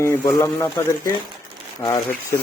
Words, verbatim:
আমি বললাম না আপনাদেরকে। আর হচ্ছে